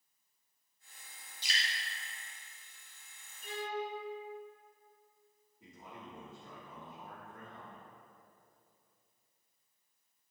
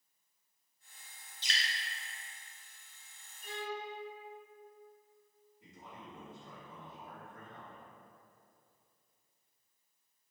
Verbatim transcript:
A body will strike on a hard ground.